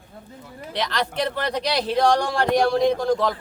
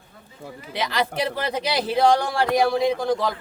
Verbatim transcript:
আজকের পরে থেকে হিরো আলম আর রিয়ামনির কোনো গল্প